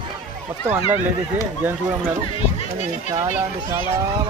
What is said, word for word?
మొత్తం అందరు ladies, gents కూడా ఉన్నారు. కానీ చాలా అంటే చాలా